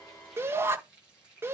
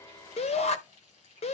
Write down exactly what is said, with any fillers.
(no speech)